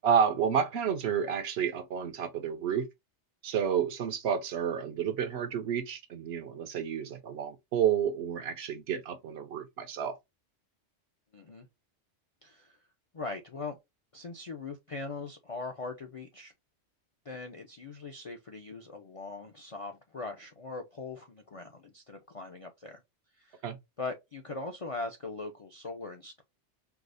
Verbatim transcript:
Uh, well, my panels are actually up on top of the roof, so some spots are a little bit hard to reach, and you know, unless I use like a long pole or actually get up on the roof myself. Hmm. Right. Well, since your roof panels are hard to reach, then it's usually safer to use a long, soft brush or a pole from the ground instead of climbing up there. Okay. But you could also ask a local solar installer